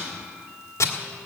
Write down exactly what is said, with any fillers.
(no speech)